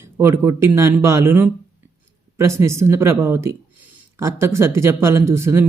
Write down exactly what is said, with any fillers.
ఒకటి కొట్టిందా అని బాలును ప్రశ్నిస్తుంది ప్రభావతి. అత్తకు సర్ది చెప్పాలని చూస్తుంది.